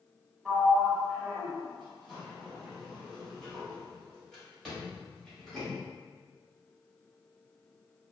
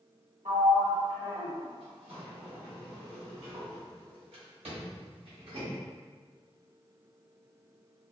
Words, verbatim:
(no speech)